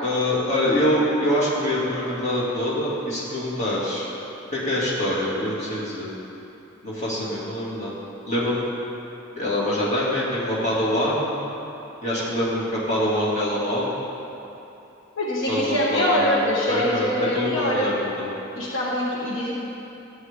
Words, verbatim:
Ah, olha, eu, eu acho que vi a primeira temporada toda e se perguntares o que é que é a história, eu não sei dizer. Não faço a mim, não lembro nada. Lembro-me que ela é uma Jedi, né? Tem uma Padawan e acho que lembro-me que a Padawan dela morre Mas por dizem que causa isso de é a uma pior arma das estranha, séries, é é a tudo o que eu me pior. lembro também. E está muito. E dizem